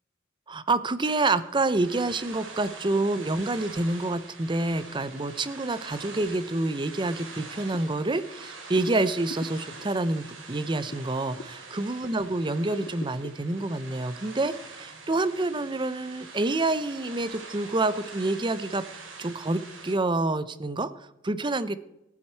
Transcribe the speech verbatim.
아 그게 아까 얘기하신 것과 좀 연관이 되는 것 같은데 그러니까 뭐 친구나 가족에게도 얘기하기 불편한 거를 얘기할 수 있어서 좋다라는 부 얘기하신 거 그 부분하고 연결이 좀 많이 되는 것 같네요. 근데 또 한편으로는 에이아이임에도 불구하고 좀 얘기하기가 좀 거리끼어지는 거? 불편한 게